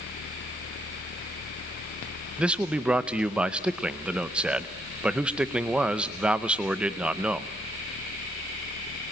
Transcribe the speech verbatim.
This will be brought to you by Stickling, the note said, but who Stickling was, Vavasor did not know.